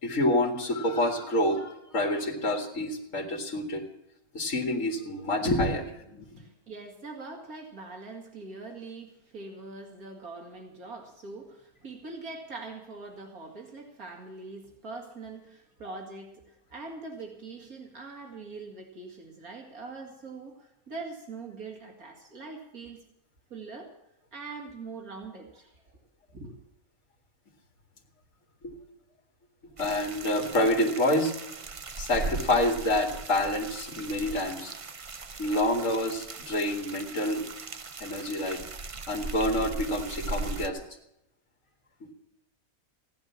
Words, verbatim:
If you want super fast growth, private sectors is better suited. The ceiling is much higher. Yes, the work life balance clearly favors the government jobs. So people get time for the hobbies like families, personal projects, and the vacation are real vacations, right? Uh, so there is no guilt attached. Life feels fuller and more rounded. And uh, private employees sacrifice that balance many times. Long hours drain mental energy, right? And burnout becomes a common guest.